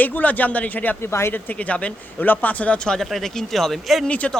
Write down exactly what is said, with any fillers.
এগুলো জামদানি শাড়ি আপনি বাইরের থেকে যাবেন, এগুলো পাঁচ হাজার ছ হাজার টাকা দিয়ে কিনতে হবে। এর নিচে তো